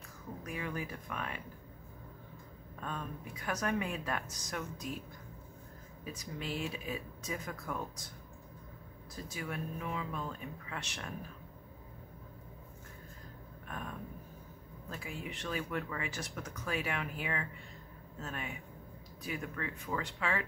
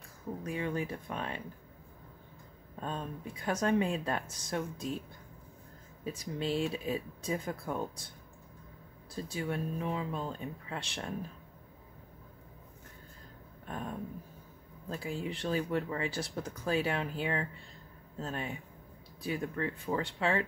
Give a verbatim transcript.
clearly defined. Um, because I made that so deep, it's made it difficult to do a normal impression. Um, like I usually would, where I just put the clay down here and then I do the brute force part.